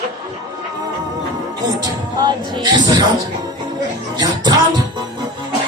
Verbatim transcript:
Gut. Gesagt. Ja, dann.